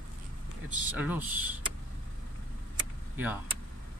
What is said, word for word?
It's a loose. Yeah.